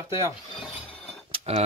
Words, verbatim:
Äh,